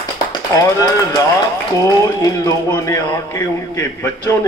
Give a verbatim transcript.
और रात को इन लोगों ने आके उनके बच्चों ने